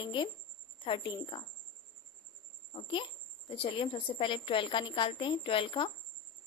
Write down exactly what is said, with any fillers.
लेंगे थर्टीन का। ओके, तो चलिए हम सबसे पहले ट्वेल्व का निकालते हैं। ट्वेल्व का